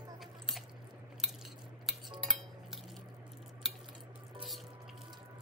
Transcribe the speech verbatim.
(no speech)